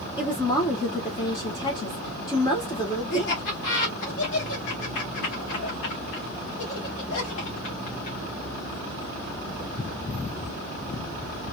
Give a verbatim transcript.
It was Molly who put the finishing touches to most of the little bits.